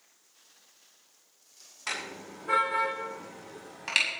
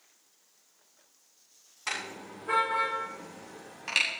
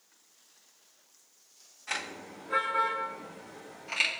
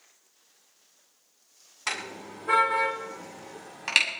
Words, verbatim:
(no speech)